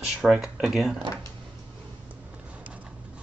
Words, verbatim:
strike again.